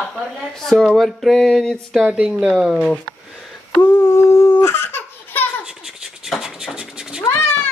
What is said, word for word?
So our train is starting now. Coo!